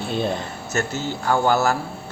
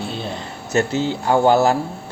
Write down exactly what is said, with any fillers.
Iya, jadi awalan